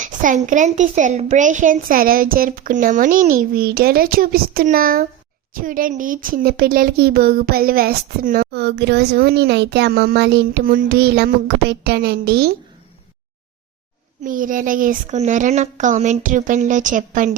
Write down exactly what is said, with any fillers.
Sankranti celebrations ఎలా జరుపుకున్నామో నేను ఈ వీడియోలో చూపిస్తున్నా. చూడండి, చిన్నపిల్లలకి భోగి పళ్ళు వేస్తున్నాం. భోగి రోజు నేనైతే అమ్మమ్మ వాళ్ళ ఇంటి ముందు ఇలా ముగ్గు పెట్టానండి. మీరు ఎలా వేసుకున్నారో నాకు కామెంట్ రూపంలో చెప్పండి.